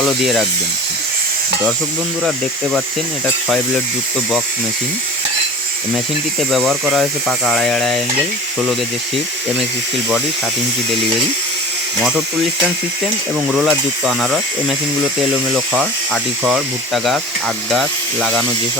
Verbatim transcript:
Follow দিয়ে রাখবেন। দর্শক বন্ধুরা দেখতে পাচ্ছেন এটা ছয় ব্লেড যুক্ত বক্স মেশিন। মেশিনটিতে ব্যবহার করা হয়েছে পাকা আড়াই আড়াই অ্যাঙ্গেল ষোলো গেজের শিট, এমএক্স স্টিল বডি, সাত ইঞ্চি ডেলিভারি, মোটর টুল স্ট্যান্ড সিস্টেম এবং রোলার যুক্ত আনারস। এই মেশিনগুলোতে এলোমেলো খড়, আটি খড়, ভুট্টা গাছ, আখ গাছ লাগানো যেসব